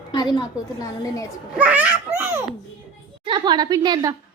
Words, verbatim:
అది నా కూతురు నా నుండి నేర్చుకుంటా. పడపిండి వేద్దాం.